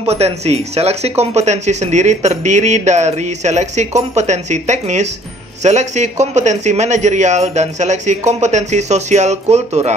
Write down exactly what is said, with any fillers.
Kompetensi. Seleksi kompetensi sendiri terdiri dari seleksi kompetensi teknis, seleksi kompetensi manajerial, dan seleksi kompetensi sosial kultural.